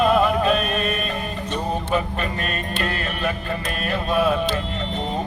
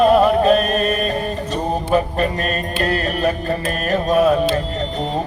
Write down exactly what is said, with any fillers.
गए जो बकने के लखने वाले वो